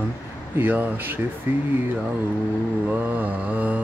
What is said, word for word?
يا شفيع الله.